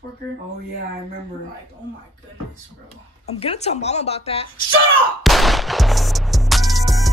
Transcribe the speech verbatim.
worker. Oh yeah, I remember. Like, oh my goodness, bro. I'm gonna tell mom about that. Shut up!